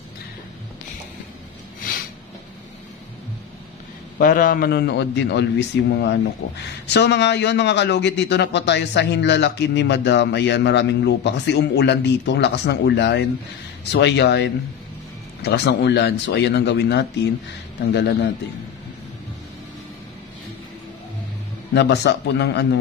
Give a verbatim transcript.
Para manonood din always yung mga ano ko. So mga yon mga kalugit, dito na po tayo sa hinlalakin ni Madam. Ayan, maraming lupa kasi umuulan dito, ang lakas ng ulan. So ayan, lakas ng ulan. So ayan ang gawin natin. Tanggalan natin. Nabasa po ng ano